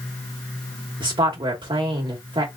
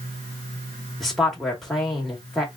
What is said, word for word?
the spot where a plane effect